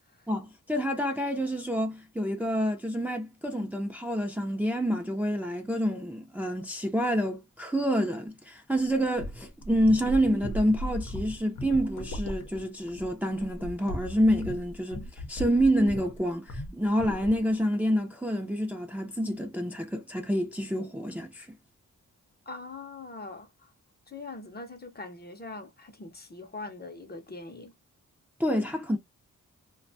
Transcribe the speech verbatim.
哦，就它大概就是说有一个就是卖各种灯泡的商店嘛，就会来各种嗯奇怪的客人，但是这个嗯商店里面的灯泡其实并不是就是只是说单纯的灯泡，而是每个人就是生命的那个光，然后来那个商店的客人必须找到他自己的灯才可才可以继续活下去。啊，这样子，那他就感觉像还挺奇幻的一个电影。对，他可能。